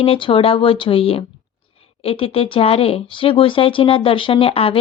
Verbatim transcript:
ને છોડાવવો જોઈએ. એથી તે જ્યારે શ્રી ગુસાઈજીના દર્શને આવે